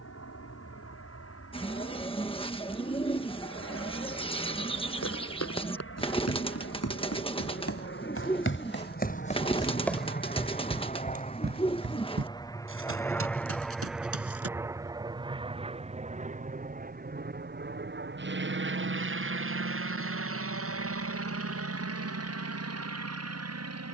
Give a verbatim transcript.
(no speech)